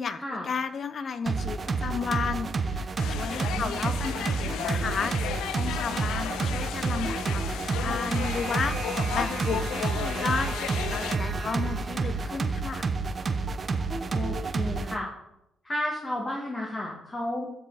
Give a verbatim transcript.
อยากให้แก้เรื่องอะไรในชีวิตประจำวันช่วยให้เขาเล่าปัญหานะคะให้ชาวบ้านช่วยกันลำดับความสำคัญหรือว่าแบ่งกลุ่มย่อยเราจะได้ข้อมูลที่ลึกขึ้นค่ะ โอเคค่ะ ถ้าชาวบ้านนะคะเขา